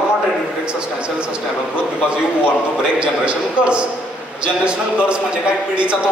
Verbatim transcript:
Quadratic sustainable growth because you want to break generational curse. Generational curse म्हणजे काय? पिढीचा तो